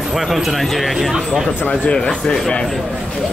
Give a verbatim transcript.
Welcome to Nigeria again. Welcome to Nigeria. That's it, man.